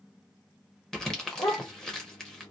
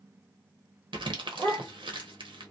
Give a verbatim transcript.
(no speech)